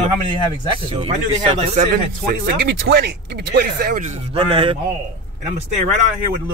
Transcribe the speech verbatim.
How many do they have exactly? So if I knew they had like seven, had twenty, so give me twenty. Give me twenty yeah. sandwiches. Just run down here. And I'm gonna stand right out here with a little.